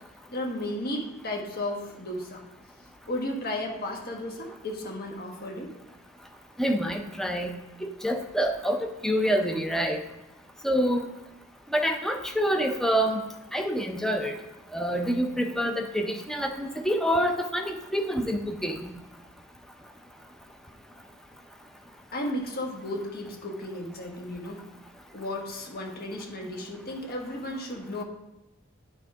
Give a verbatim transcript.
There are many types of dosa. Would you try a pasta dosa if someone offered it? I might try it just uh, out of curiosity, right? So, but I'm not sure if um, I would enjoy it. Uh, do you prefer the traditional authenticity or the fun experiments in cooking? A mix of both keeps cooking exciting, you know. What's one traditional dish you think everyone should know?